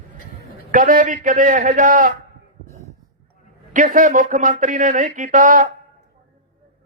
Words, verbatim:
ਕਦੇ ਵੀ ਕਦੇ ਇਹੋ ਜਿਹਾ ਕਿਸੇ ਮੁੱਖ ਮੰਤਰੀ ਨੇ ਨਹੀਂ ਕੀਤਾ